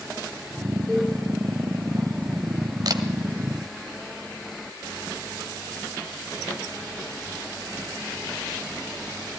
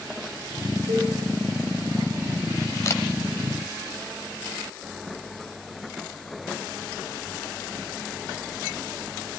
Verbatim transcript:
(no speech)